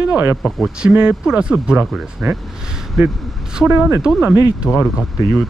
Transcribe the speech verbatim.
いうのはやっぱこう地名プラス部落ですね。でそれはねどんなメリットがあるかっていう